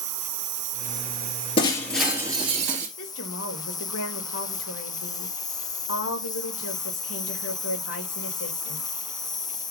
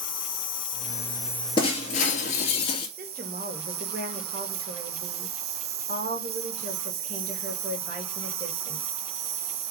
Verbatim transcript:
Sister Molly was the grand repository of these. All the little Josephs came to her for advice and assistance.